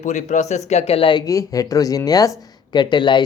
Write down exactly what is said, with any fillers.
पूरी प्रोसेस क्या कहलाएगी, हेट्रोजीनियस कैटेलाइज